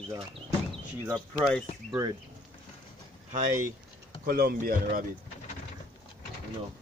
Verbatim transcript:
She's a, she's a price bred, high Colombian rabbit, you know.